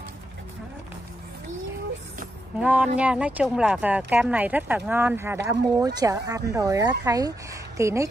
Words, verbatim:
Ngon nha, nói chung là cam này rất là ngon. Hà đã mua chợ ăn rồi đó, thấy thì nói